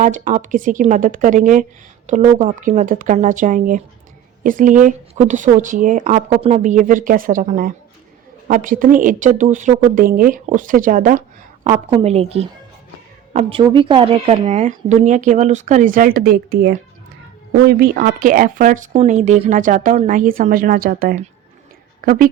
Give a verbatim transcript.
आज आप किसी की मदद करेंगे तो लोग आपकी मदद करना चाहेंगे, इसलिए खुद सोचिए आपको अपना बिहेवियर कैसा रखना है। आप जितनी इज्जत दूसरों को देंगे उससे ज़्यादा आपको मिलेगी। आप जो भी कार्य कर रहे हैं दुनिया केवल उसका रिजल्ट देखती है, कोई भी आपके एफर्ट्स को नहीं देखना चाहता और ना ही समझना चाहता है। कभी